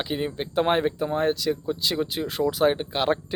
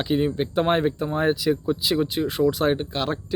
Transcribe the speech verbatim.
ഇത് വ്യക്തമായി വ്യക്തമായ കൊച്ചു കൊച്ചു ഷോർട്സ് ആയിട്ട് കറക്റ്റ്